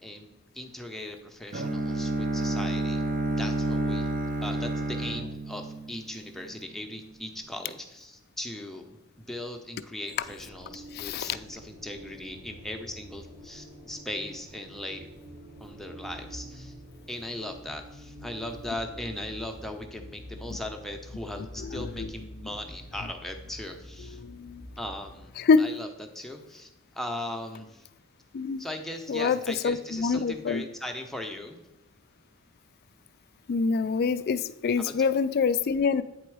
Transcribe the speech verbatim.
um, integrated professionals with society. That's what we. Uh, that's the aim of each university, each, each college, to build and create professionals with a sense of integrity in every single space and lay on their lives. And I love that. I love that, and I love that we can make the most out of it while still making money out of it too. Um, I love that too. Um, so I guess yes, What I is so guess this is something very wonderful. exciting for you. No, it's, it's, How it's about you? really interesting.